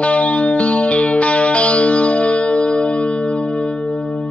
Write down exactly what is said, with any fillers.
(no speech)